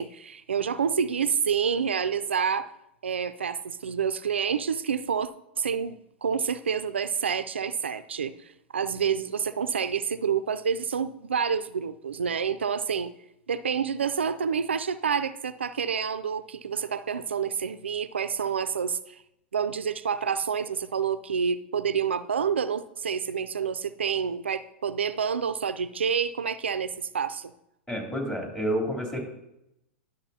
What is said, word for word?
eu já consegui sim realizar é, festas para os meus clientes que fossem com certeza das sete às sete. Às vezes você consegue esse grupo, às vezes são vários grupos, né? Então, assim, depende dessa também faixa etária que você está querendo, o que, que você está pensando em servir, quais são essas, vamos dizer, tipo, atrações. Você falou que poderia uma banda, não sei se mencionou se tem, vai poder banda ou só D J, como é que é nesse espaço? É, pois é, eu conversei